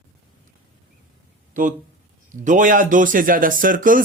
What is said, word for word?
तो दो या दो से ज्यादा सर्कल्स